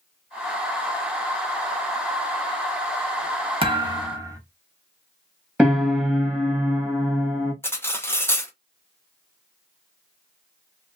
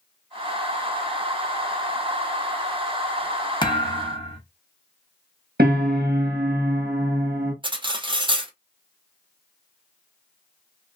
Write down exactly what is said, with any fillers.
(no speech)